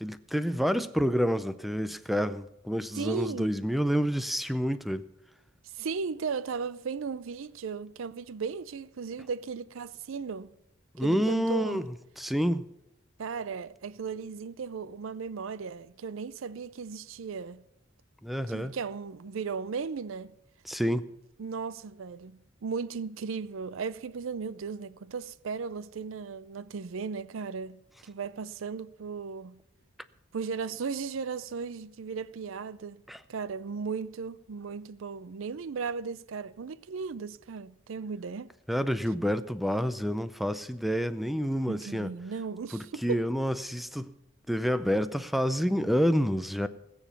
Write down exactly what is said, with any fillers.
Ele teve vários programas na T V, esse cara. No começo dos anos Sim, dois mil, eu lembro de assistir muito ele. sim, então eu tava vendo um vídeo, que é um vídeo bem antigo, inclusive, daquele cassino que ele cantou. Hum, sim. Cara, aquilo ali desenterrou uma memória que eu nem sabia que existia. Tipo, Aham. que é um, virou um meme, né? Sim. Nossa, velho. Muito incrível. Aí eu fiquei pensando, meu Deus, né? Quantas pérolas tem na, na T V, né, cara? Que vai passando por, por gerações e gerações de que vira piada. Cara, muito, muito bom. Nem lembrava desse cara. Onde é que ele anda, esse cara? Tem alguma ideia? Cara, Gilberto Barros, eu não faço ideia nenhuma, Eu assim, ó. também não. Porque eu não assisto T V aberta fazem anos já.